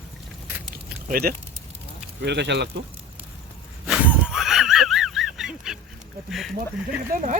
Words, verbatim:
Pwede? वेळ कशाला लागतो?